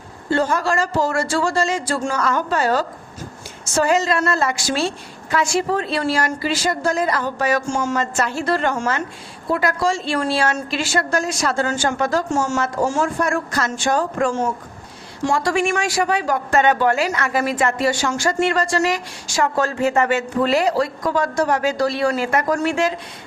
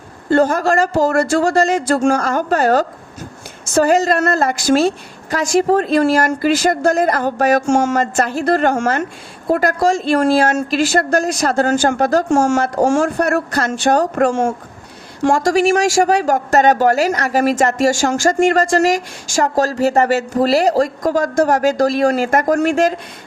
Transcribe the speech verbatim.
লোহাগড়া পৌর যুবদলের যুগ্ম আহ্বায়ক সোহেল রানা লাক্ষ্মী, কাশীপুর ইউনিয়ন কৃষক দলের আহ্বায়ক মোহাম্মদ জাহিদুর রহমান, কোটাকল ইউনিয়ন কৃষক দলের সাধারণ সম্পাদক মোহাম্মদ ওমর ফারুক খান সহ প্রমুখ। মতবিনিময় সভায় বক্তারা বলেন, আগামী জাতীয় সংসদ নির্বাচনে সকল ভেদাভেদ ভুলে ঐক্যবদ্ধভাবে দলীয় নেতাকর্মীদের